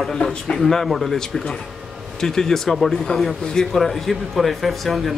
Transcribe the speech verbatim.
Model HP नया model HP का। ठीक है, ये इसका बॉडी दिखा दिया आपको। ये कोरा, ये भी कोरा फाइव सेवन